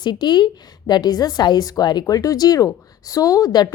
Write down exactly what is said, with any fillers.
that is the psi square equal to zero. So the